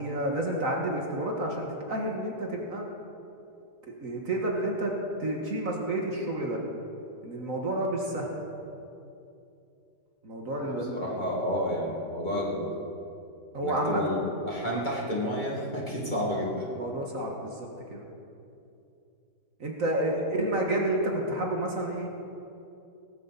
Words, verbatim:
لازم تعدي الاختبارات عشان تتأهل ان انت تبقى تقدر ان انت تشيل مسؤولية الشغل ده، ان الموضوع ده مش سهل. الموضوع اللي بصراحة اه يعني موضوع هو انك عامة تبقى الأحيان تحت المية أكيد صعبة جدا. الموضوع صعب بالظبط كده. انت ايه المجال اللي انت كنت حابب مثلا ايه